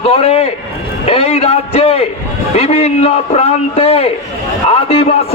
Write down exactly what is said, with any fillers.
ধরে এই রাজ্যে বিভিন্ন প্রান্তে আদিবাসী